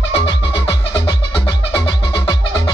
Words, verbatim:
(no speech)